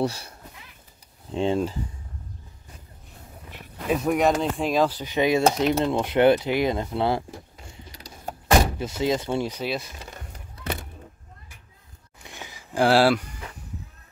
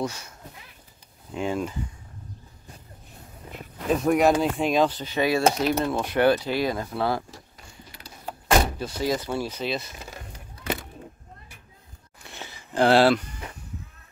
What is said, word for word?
And if we got anything else to show you this evening, we'll show it to you, and if not, you'll see us when you see us. Um,